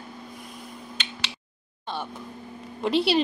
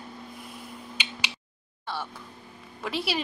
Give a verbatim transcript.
Up. What are you gonna